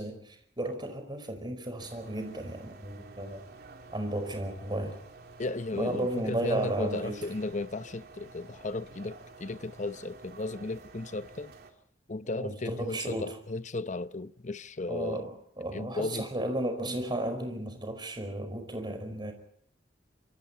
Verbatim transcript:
جربت ألعبها فالإيم فيها صعب جدا يعني آه، عن ببجي موبايل. لا، هي بلعب ببجي الفكرة موبايل فيها انك ما على تعرفش، أندرويد. انك ما ينفعش ت- ت- تحرك ايدك ايدك تتهز او كده، لازم ايدك تكون ثابتة ما وبتعرف تدي هيد تضربش شوت أوتو. هيد شوت على طول، مش آه، آه، يعني واحد بادي. صاحبي قال لي نصيحة، قال لي ما تضربش أوتو لأن